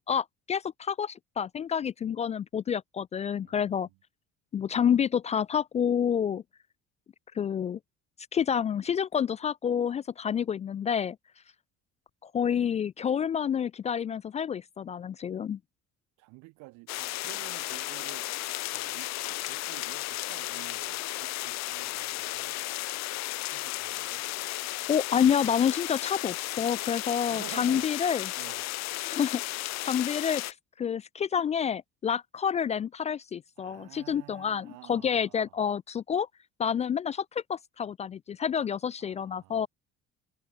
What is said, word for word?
아 계속 타고 싶다 생각이 든 거는 보드였거든. 그래서 뭐 장비도 다 사고 그 스키장 시즌권도 사고 해서 다니고 있는데 거의 겨울만을 기다리면서 살고 있어, 나는 지금. 장비까지. 어, 아니야. 나는 심지어 차도 없어. 그래서 장비를, 장비를 그 스키장에 락커를 렌탈할 수 있어. 시즌 동안. 거기에 이제, 어, 두고 나는 맨날 셔틀버스 타고 다니지. 새벽 여섯 시에 일어나서.